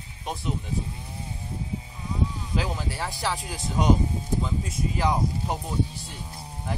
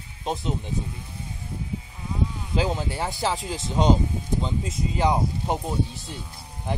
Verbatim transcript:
都是我们的主力。所以我们等一下下去的时候，我们必须要透过仪式来